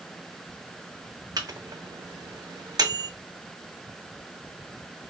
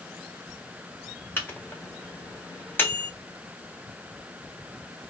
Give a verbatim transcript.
(no speech)